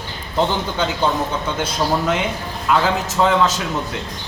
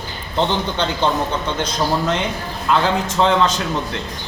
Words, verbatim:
তদন্তকারী কর্মকর্তাদের সমন্বয়ে আগামী ছয় মাসের মধ্যে